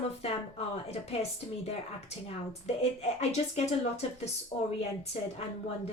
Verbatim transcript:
of them are, it appears to me, they're acting out. It, it, I just get a lot of this oriented and wonder